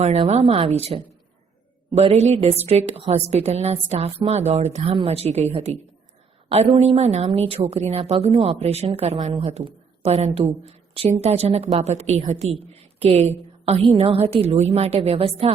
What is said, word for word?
વર્ણવવામાં આવી છે. બરેલી ડિસ્ટ્રિક્ટ હોસ્પિટલના સ્ટાફમાં દોડધામ મચી ગઈ હતી. અરુણિમા નામની છોકરીના પગનું ઓપરેશન કરવાનું હતું, પરંતુ ચિંતાજનક બાબત એ હતી કે અહીં ન હતી લોહી માટે વ્યવસ્થા